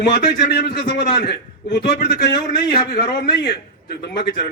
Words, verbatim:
माता के चरणियों में इसका समाधान है। वो तो फिर तो कहीं और नहीं है, आपके घरों में नहीं है, जगदम्बा के चरण